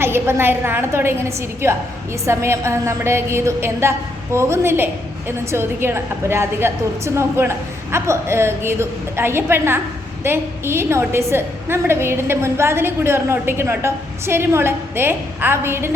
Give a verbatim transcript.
അയ്യപ്പൻ നായർ നാണത്തോടെ ഇങ്ങനെ ചിരിക്കുക. ഈ സമയം നമ്മുടെ ഗീതു എന്താ പോകുന്നില്ലേ എന്നും ചോദിക്കുകയാണ്. അപ്പോൾ രാധിക തുറച്ചു നോക്കുകയാണ്. അപ്പോൾ ഗീതു അയ്യപ്പണ്ണ ദേ ഈ നോട്ടീസ് നമ്മുടെ വീടിൻ്റെ മുൻവാതിലിൽ കൂടി ഒരെണ്ണം ഒട്ടിക്കണം കേട്ടോ. ശരി മോളെ. ദേ ആ വീടിൻ്റെ